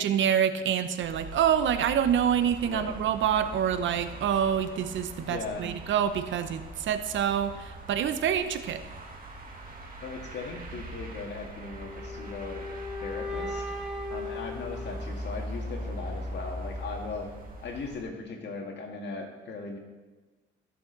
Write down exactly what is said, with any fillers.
generic answer like, oh, like I don't know anything, I'm a robot, or like, oh, this is the best yeah. way to go because it said so. But it was very intricate. So it's getting people good at being with a pseudo therapist, um, and I've noticed that too. So I've used it for that as well. Like I will, I've used it in particular. Like I'm in a fairly